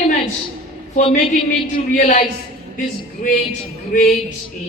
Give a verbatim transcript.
much for making me to realize this great, great